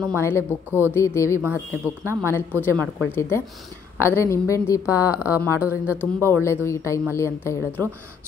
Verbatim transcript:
ನಾನು ಮನೇಲೆ ಬುಕ್ ಓದಿ ದೇವಿ ಮಹಾತ್ಮೆ ಬುಕ್ನ ಮನೇಲಿ ಪೂಜೆ ಮಾಡ್ಕೊಳ್ತಿದ್ದೆ. ಆದರೆ ನಿಂಬೆಹಣ್ಣು ದೀಪ ಮಾಡೋದ್ರಿಂದ ತುಂಬ ಒಳ್ಳೆಯದು ಈ ಟೈಮಲ್ಲಿ ಅಂತ ಹೇಳಿದ್ರು.